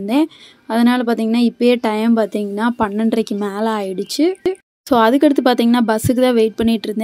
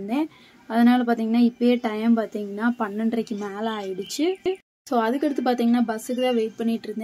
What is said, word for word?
அதனால் பார்த்திங்கன்னா இப்போயே டைம் பார்த்திங்கன்னா பன்னெண்டரைக்கு மேலே ஆயிடுச்சு. ஸோ அதுக்கடுத்து பார்த்திங்கன்னா பஸ்ஸுக்கு தான் வெயிட் பண்ணிகிட்டு இருந்தேன்.